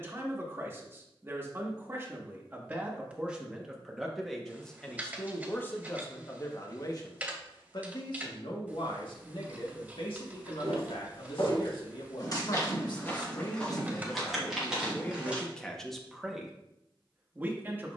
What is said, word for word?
In a time of a crisis, there is unquestionably a bad apportionment of productive agents and a still worse adjustment of their valuations. But these in no wise negative the basic economic fact of the scarcity of work. Perhaps the strangest thing about it is the way in which it catches prey. Weak enterprise